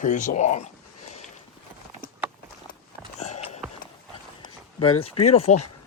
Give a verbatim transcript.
cruise along. But it's beautiful.